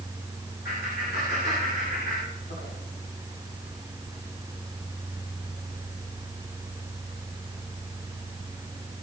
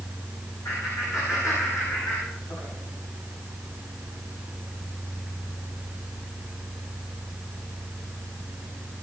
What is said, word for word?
(no speech)